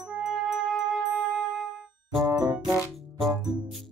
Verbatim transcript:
(no speech)